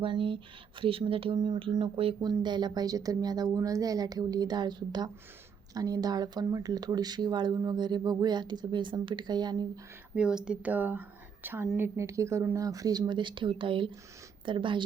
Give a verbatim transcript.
आणि फ्रीजमध्ये ठेवून मी म्हटलं नको एक ऊन द्यायला पाहिजे, तर मी आता ऊनच द्यायला ठेवली डाळसुद्धा. आणि डाळ पण म्हटलं थोडीशी वाळवून वगैरे बघूया तिचं बेसन पीठ काही आणि व्यवस्थित छान नीटनेटकी करून फ्रीजमध्येच ठेवता येईल. तर भाजी